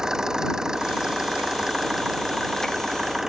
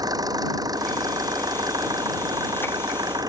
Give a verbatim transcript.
(no speech)